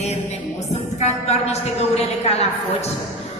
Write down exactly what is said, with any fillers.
Musím tkať barničke go urele calafote.